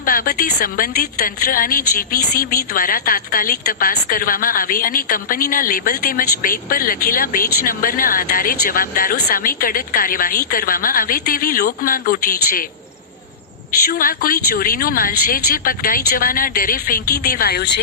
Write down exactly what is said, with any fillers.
બાબતે સંબંધિત તંત્ર અને જીપીસીબી દ્વારા તાત્કાલિક તપાસ કરવામાં આવે અને કંપનીના લેબલ તેમજ બેગ પર લખેલા બેચ નંબરના આધારે જવાબદારો સામે કડક કાર્યવાહી કરવામાં આવે તેવી લોક માંગ ઉઠી છે. શું આ કોઈ ચોરીનો માલ છે જે પકડાઈ જવાના ડરે ફેંકી દેવાયો છે?